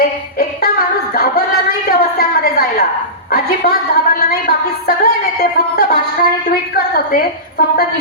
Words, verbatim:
एकटा माणूस घाबरला नाही त्या वस्त्यांमध्ये जायला, अजिबात घाबरला नाही. बाकी सगळे नेते फक्त भाषण आणि ट्विट करत होते, फक्त